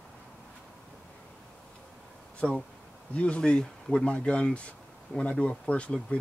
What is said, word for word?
So usually with my guns, when I do a first look video,